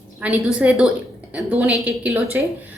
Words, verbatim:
आणि दुसरे दो दोन एक एक किलोचे